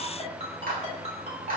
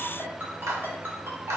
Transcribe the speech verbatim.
(no speech)